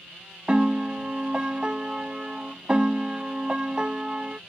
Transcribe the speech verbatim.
(no speech)